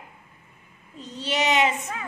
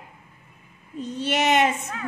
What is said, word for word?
Yes.